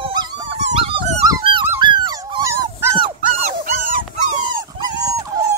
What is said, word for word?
(no speech)